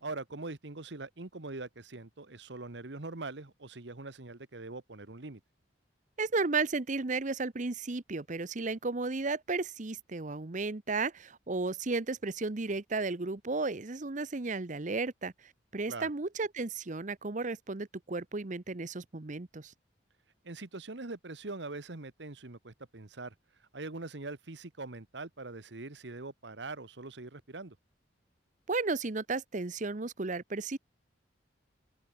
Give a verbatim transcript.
Ahora, ¿cómo distingo si la incomodidad que siento es solo nervios normales o si ya es una señal de que debo poner un límite? Es normal sentir nervios al principio, pero si la incomodidad persiste o aumenta o sientes presión directa del grupo, esa es una señal de alerta. Presta Claro. mucha atención a cómo responde tu cuerpo y mente en esos momentos. En situaciones de presión a veces me tenso y me cuesta pensar. ¿Hay alguna señal física o mental para decidir si debo parar o solo seguir respirando? Bueno, si notas tensión muscular persistente,